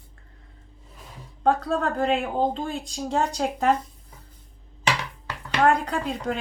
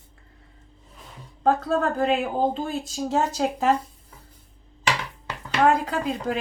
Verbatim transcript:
baklava böreği olduğu için gerçekten harika bir börek.